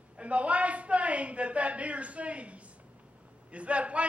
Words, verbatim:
And the last thing that that deer sees is that